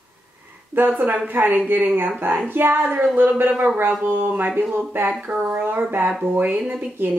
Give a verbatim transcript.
That's what I'm kind of getting at then. Yeah, they're a little bit of a rebel, might be a little bad girl or bad boy in the beginning.